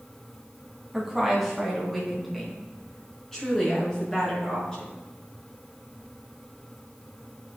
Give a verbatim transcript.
Her cry of fright awakened me. Truly, I was a battered object.